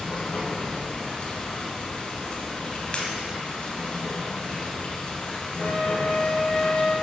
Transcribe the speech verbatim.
(no speech)